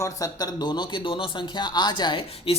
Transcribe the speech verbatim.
और सत्तर दोनों के दोनों संख्या आ जाए,